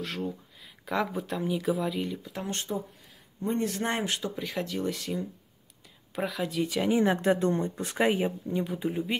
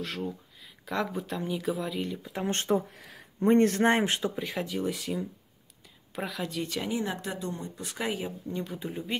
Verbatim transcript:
служу, как бы там ни говорили, потому что мы не знаем, что приходилось им проходить. Они иногда думают, пускай я не буду любить